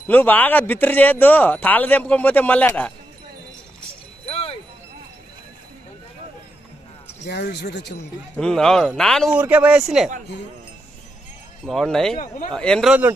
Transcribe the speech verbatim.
నువ్వు బాగా బిత్రు చేయొద్దు, తాళ తెంపుకొని పోతే మళ్ళాడ నాన్న ఊరికే పోయేసినే బాగున్నాయి. ఎన్ని రోజులు